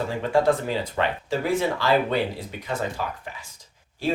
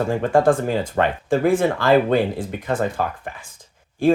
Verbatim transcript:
something, but that doesn't mean it's right. The reason I win is because I talk fast.